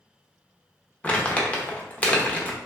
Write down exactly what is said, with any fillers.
(no speech)